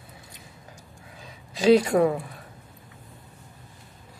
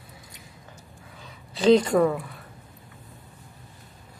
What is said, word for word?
Rico.